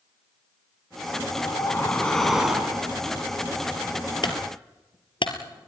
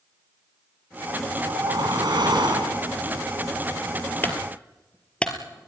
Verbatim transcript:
(no speech)